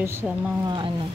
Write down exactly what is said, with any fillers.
sa mga ano